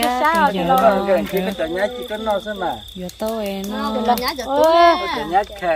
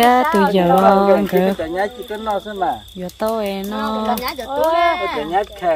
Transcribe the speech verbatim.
từ giờ giờ tôi nó